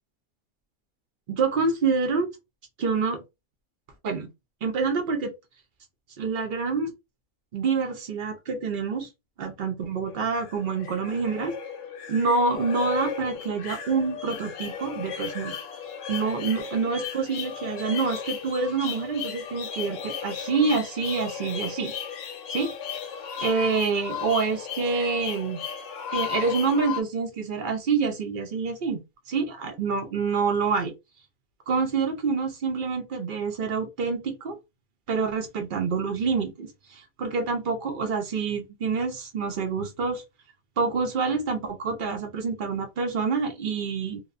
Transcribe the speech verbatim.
Yo considero que uno, bueno, empezando porque la gran diversidad que tenemos, a- tanto en Bogotá como en Colombia en general, no, no da para que haya un prototipo de persona. No, no, no es posible que haya, no, es que tú eres una mujer, entonces tienes que verte así, así, así y así, ¿sí? Eh, o es que, que eres un hombre, entonces tienes que ser así y así y así y así, ¿sí? Ah, no, no lo hay. Considero que uno simplemente debe ser auténtico, pero respetando los límites, porque tampoco, o sea, si tienes, no sé, gustos poco usuales, tampoco te vas a presentar una persona